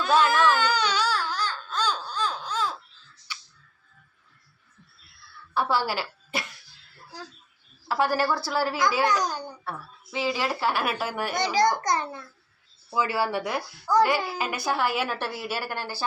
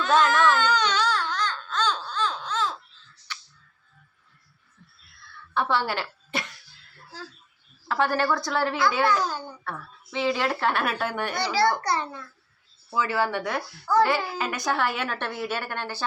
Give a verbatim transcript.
गाणं അപ്പൊ അങ്ങനെ അപ്പൊ അതിനെ കുറിച്ചുള്ള ഒരു വീഡിയോ ആ വീഡിയോ എടുക്കാനാണ് കേട്ടോ ഇന്ന് ഓടി വന്നത്. എന്റെ സഹായിയാണ് കേട്ടോ വീഡിയോ എടുക്കണം. എന്റെ